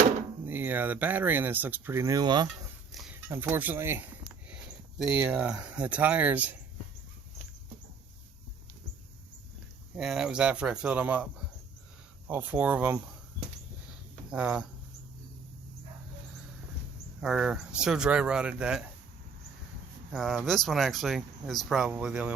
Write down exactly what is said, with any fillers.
The uh, the battery in this looks pretty new, huh? Unfortunately, the uh, the tires. Yeah, that was after I filled them up. All four of them uh, are so dry rotted that uh, this one actually is probably the only